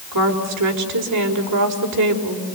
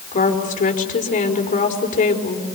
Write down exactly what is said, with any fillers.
Garth stretched his hand across the table